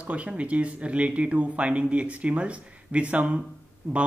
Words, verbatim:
question, which is related to finding the extremals with some